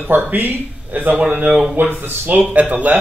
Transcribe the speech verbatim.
Part B is I want to know what is the slope at the left.